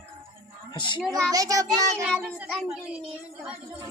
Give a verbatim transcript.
Hashim.